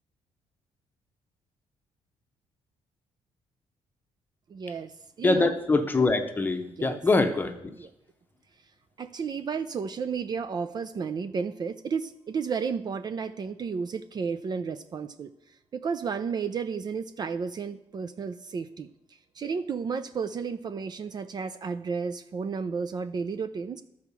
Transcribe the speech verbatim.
Yes, you Yeah, know, that's so true actually. Yeah, go yes. ahead, go ahead, please. Yeah. Actually, while social media offers many benefits, it is it is very important, I think, to use it careful and responsible. Because one major reason is privacy and personal safety. Sharing too much personal information such as address, phone numbers, or daily routines